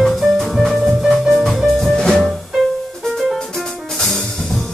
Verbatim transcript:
(no speech)